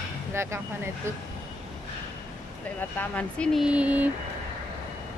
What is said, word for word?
belakang sana itu lewat taman sini.